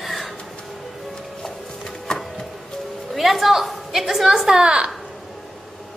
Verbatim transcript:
海ラチョゲットしました。